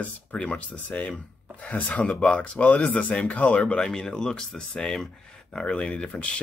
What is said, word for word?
It's pretty much the same as on the box. Well, it is the same color, but I mean, it looks the same. Not really any different shape.